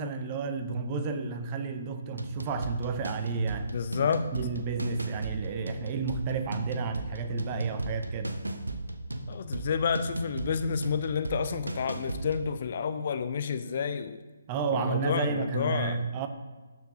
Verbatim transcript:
مثلا اللي هو البروبوزال اللي هنخلي الدكتور تشوفه عشان توافق عليه يعني بالظبط. دي البيزنس يعني ال- احنا ايه المختلف عندنا عن الحاجات الباقيه وحاجات كده. خلاص تبتدي بقى تشوف البيزنس موديل اللي انت اصلا كنت ع- مفترضه في الاول ومشي ازاي. اه وعملناه موضوع زي ما كان موضوع اه